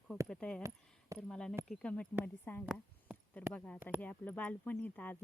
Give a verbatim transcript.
खोकत आहे तर मला नक्की कमेंटमध्ये सांगा. तर बघा आता हे आपलं बालपण इथं आज